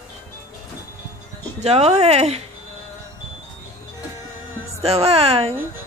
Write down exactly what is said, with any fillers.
Jauh eh. Stop bang.